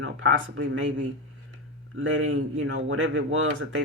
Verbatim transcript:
you know, possibly maybe letting, you know, whatever it was that they